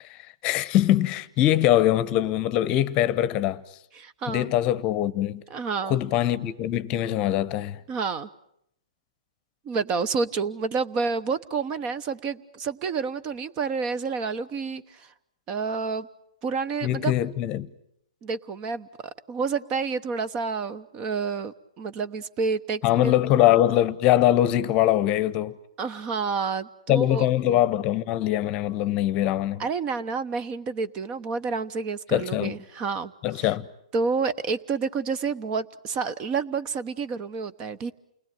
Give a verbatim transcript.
ये क्या हो गया? मतलब मतलब एक पैर पर खड़ा, हाँ। देता सबको भोजन, हाँ। खुद पानी पीकर मिट्टी में समा जाता है। हाँ। बताओ, सोचो, मतलब अ, बहुत कॉमन है सबके सबके घरों में तो नहीं, पर ऐसे लगा लो कि अ, पुराने एक मतलब, देखो मैं, हो सकता है ये थोड़ा सा अ, मतलब इस पे हाँ, टेक्स्ट में। मतलब थोड़ा मतलब ज्यादा लॉजिक वाला हो गया ये तो। हाँ तो, चलो बताओ, मतलब आप बताओ, मान लिया मैंने, मतलब नहीं बेरा मैंने। अरे ना ना, मैं हिंट देती हूँ ना, बहुत आराम से गेस कर अच्छा। लोगे। हाँ। अच्छा। तो एक तो देखो, जैसे बहुत सा- लगभग सभी के घरों में होता है, ठीक।